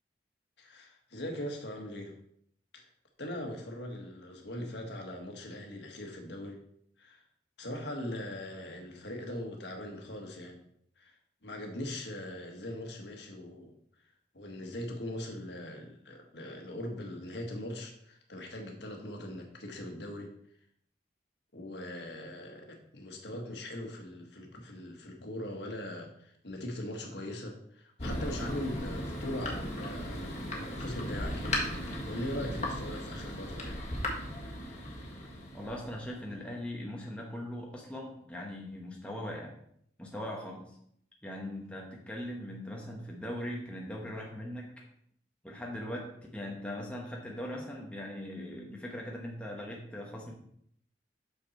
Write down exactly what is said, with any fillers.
ازيك يا اسطى؟ عامل ايه؟ كنت انا بتفرج الاسبوع اللي فات على ماتش الاهلي الاخير في الدوري. بصراحه ال- الفريق ده تعبان خالص يعني. ما عجبنيش آه، ازاي الماتش ماشي و... وان ازاي تكون واصل ل... ل... لقرب نهايه الماتش. انت محتاج الثلاث نقط انك تكسب الدوري، ومستواك مش حلو في ال... في ال... في ال... في الكوره، ولا نتيجه الماتش كويسه، وحتى مش عامل خطوره على ال- على الخصم بتاعك يعني. ولا ايه رايك في المستوى في اخر فتره يعني؟ والله اصلا انا شايف ان الاهلي الموسم ده كله اصلا يعني مستواه واقع. مستواه واقع خالص. يعني انت بتتكلم، انت مثلا في الدوري كان الدوري رايح منك، ولحد دلوقتي يعني انت مثلا خدت الدوري مثلا يعني بفكره كده ان انت لغيت خصم